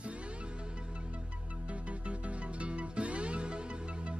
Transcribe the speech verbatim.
(no speech)